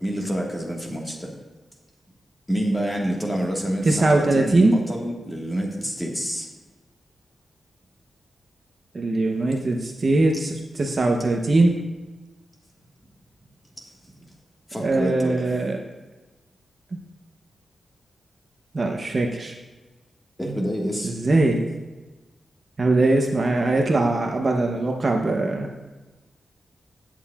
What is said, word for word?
مين اللي طلع كسبان في الماتش ده؟ مين بقى يعني اللي طلع من راس المال تسعة وثلاثين بطل لليونايتد ستيتس؟ اليونايتد ستيتس تسعة وثلاثين فكر آه... لا مش فاكر. ايه بداية اسم؟ ازاي؟ يعني بداية اسم هيطلع ابعد عن الواقع ب